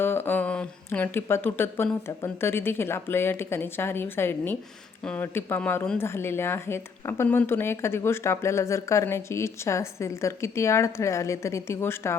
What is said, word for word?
टिपा तुटत पण होत्या, पण तरी देखील आपलं या ठिकाणी चारही साईडनी टिपा मारून झालेल्या आहेत. आपण म्हणतो ना, एखादी गोष्ट आपल्याला जर करण्याची इच्छा असेल तर किती अडथळे आले तरी ती गोष्ट